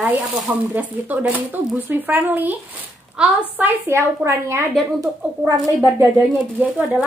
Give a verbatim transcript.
atau home dress gitu, dan ini tuh busui friendly, all size ya ukurannya. Dan untuk ukuran lebar dadanya dia itu adalah